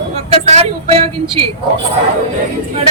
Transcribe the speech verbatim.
ఒక్కసారి ఉపయోగించి